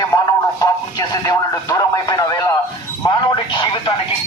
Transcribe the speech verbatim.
మానవుడు పాపం చేసే దేవుని దూరం అయిపోయిన వేళ మానవుడి జీవితానికి